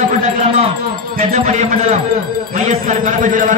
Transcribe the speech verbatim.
గ్రామం పెద్దపల్లి మండలం వైఎస్ఆర్ కడప జిల్లా